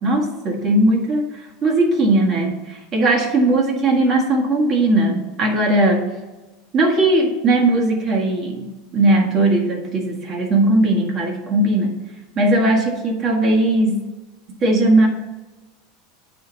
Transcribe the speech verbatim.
Nossa, tem muita musiquinha, né. Eu acho que música e animação combina. Agora, não que, né, música e, né, atores, atrizes reais não combinem, claro que combina, mas eu acho que talvez seja ma